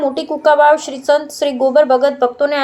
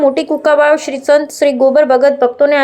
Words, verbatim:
મોટી કુકાવાવ શ્રી સંત શ્રી ગોબર ભગત ભક્તોને